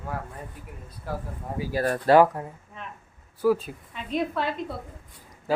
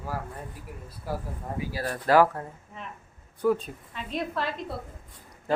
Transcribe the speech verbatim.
મારા મારી દીકરી હિસકા તો ભાભી ગયા દવાખાને. હા શું થયું? આ ગિફ્ટ આપી તો